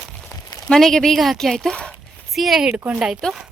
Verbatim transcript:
ಮನೆಗೆ ಬೀಗ ಹಾಕಿ ಆಯಿತು, ಸೀರೆ ಹಿಡ್ಕೊಂಡಾಯಿತು.